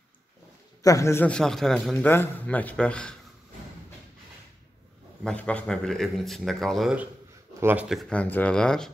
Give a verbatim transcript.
Dəhlizin sağ tərəfində mətbəx, mətbəx məbili evin içində qalır. Plastik pəncərələr.